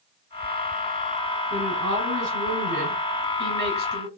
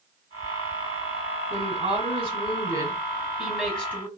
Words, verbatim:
When the otter is wounded, he makes